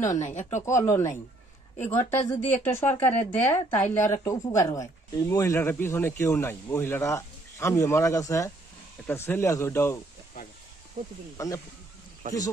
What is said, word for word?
নাই, একটা কলও নাই। এই ঘরটা যদি একটা সরকারের দেয় তাহলে আর একটা উপকার হয়। এই মহিলাটার পিছনে কেউ নাই, মহিলারা স্বামী মারা গেছে, একটা ছেলে আছে, ওইটাও মানে কিছু